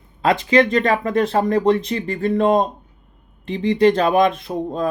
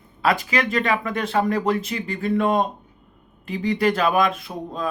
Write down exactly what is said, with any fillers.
আজকের যেটা আপনাদের সামনে বলছি, বিভিন্ন টিভিতে যাওয়ার